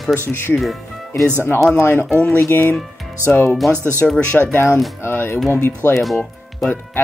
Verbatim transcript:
person shooter. It is an online only game, so once the server shut down, uh, it won't be playable. But